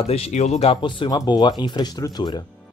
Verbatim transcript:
e o lugar possui uma boa infraestrutura.